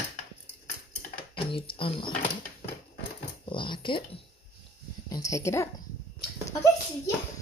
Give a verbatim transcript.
and you unlock it, lock it, and take it out. Okay, so yeah.